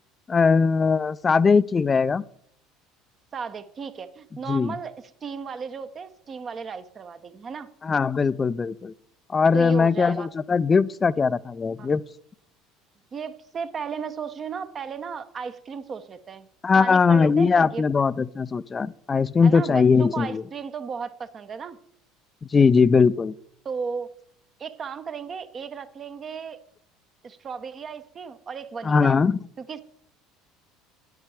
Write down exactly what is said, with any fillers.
अ, सादे ही ठीक रहेगा। सादे ठीक है। जी। नॉर्मल स्टीम वाले जो होते हैं, स्टीम वाले राइस करवा देंगे, है ना। हाँ बिल्कुल बिल्कुल। और तो ये हो मैं क्या जाएगा। सोच रहा था, गिफ्ट्स का क्या रखा जाए, हाँ, गिफ्ट्स। गिफ्ट से पहले मैं सोच रही हूँ ना, पहले ना आइसक्रीम सोच लेते हैं। खाने कर हाँ लेते हैं ये फिर आपने गिफ्ट। बहुत अच्छा सोचा। आइसक्रीम है तो ना, चाहिए ही बच्चों को चाहिए। आइसक्रीम तो बहुत पसंद है ना। जी जी बिल्कुल। तो एक काम करेंगे, एक रख लेंगे स्ट्रॉबेरी आइसक्रीम और एक वनीला, हाँ। क्योंकि